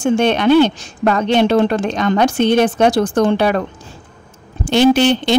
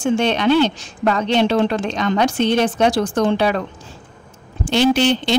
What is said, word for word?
అని భాగ్య అంటూ ఉంటుంది. అమర్ సీరియస్గా చూస్తూ ఉంటాడు. ఏంటి